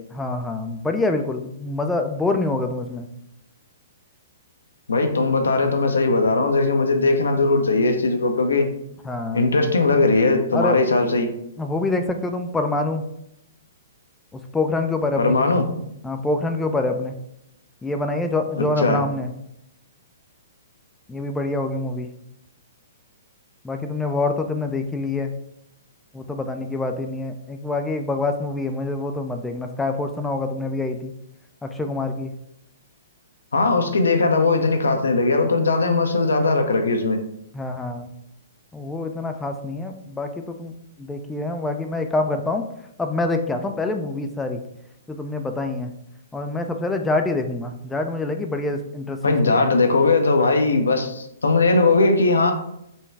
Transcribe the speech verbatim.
हाँ हाँ, बढ़िया, बिल्कुल। मज़ा, बोर नहीं होगा तुम इसमें। भाई तुम बता रहे हो तो मैं सही बता रहा हूँ, जैसे मुझे देखना जरूर चाहिए इस चीज को, क्योंकि हाँ। इंटरेस्टिंग लग रही है अरे, तुम्हारे हिसाब से ही। वो भी देख सकते हो तुम, परमाणु। उस पोखरण के ऊपर है अपनी। परमाणु। हाँ, पोखरण के ऊपर है अपने। ये बनाई है जॉ जॉन अच्छा। अब्राहम ने। ये भी बढ़िया होगी मूवी। बाकी तुमने वॉर तो तुमने देख ही ली है। वो तो बताने की बात ही नहीं है। एक बाकी एक बकवास मूवी है, मुझे वो तो मत देखना। स्काई फोर्स सुना होगा तुमने, भी आई थी अक्षय कुमार की। हाँ उसकी देखा था, वो इतनी खास नहीं लगी, वो तो ज्यादा इमोशनल ज्यादा रख रखी उसमें। हाँ हाँ, वो इतना खास नहीं है। बाकी तो तुम देखी है। बाकी मैं एक काम करता हूँ, अब मैं देख के आता हूँ पहले मूवी सारी जो तुमने बताई हैं। और मैं सबसे पहले जाट ही देखूंगा। जाट मुझे लगी बढ़िया, इंटरेस्टिंग भाई स्टोरी जाट है। देखोगे तो भाई बस तुम ये रहोगे कि हाँ,